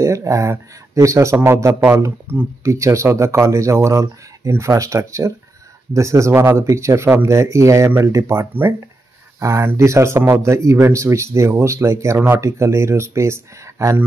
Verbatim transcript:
there, and these are some of the pictures of the college overall infrastructure. This is one of the picture from their A I M L department, and these are some of the events which they host, like aeronautical, aerospace and